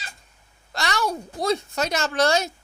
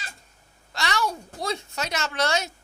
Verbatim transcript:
เอ้าอุ้ยไฟดับเลย